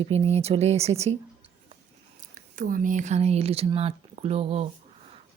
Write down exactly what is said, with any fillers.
পেঁপে নিয়ে চলে এসেছি। তো আমি এখানে ইলিশ মাছগুলো